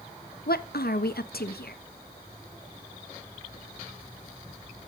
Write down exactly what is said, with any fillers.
What are we up to here?